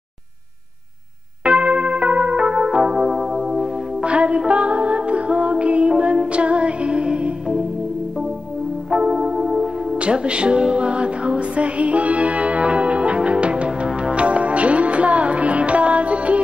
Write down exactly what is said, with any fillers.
हर बात होगी मन चाहे, जब शुरुआत हो सही।